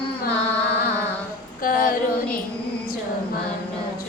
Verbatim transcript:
కరుణించుమనుచు